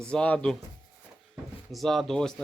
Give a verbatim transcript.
Ззаду, ззаду ось